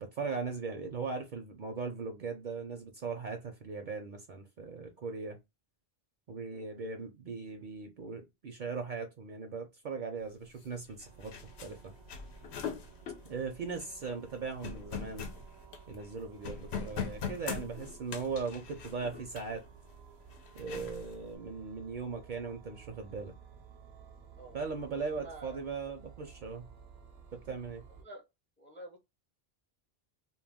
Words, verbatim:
بتفرج على ناس بيعمل اللي هو عارف الموضوع الفلوجات ده، الناس بتصور حياتها في اليابان مثلا، في كوريا، وبي بي بي بي بي- بيشيروا حياتهم يعني. بتفرج عليها، بشوف ناس من ثقافات مختلفة. آه، في ناس بتابعهم من زمان ينزلوا فيديوهات بتفرج عليها كده يعني. بحس ان هو ممكن تضيع فيه ساعات آه، من من يومك يعني، وانت مش واخد بالك. اه. فلما بلاقي وقت فاضي انا ب- بخش اهو. انت بتعمل ايه؟ والله والله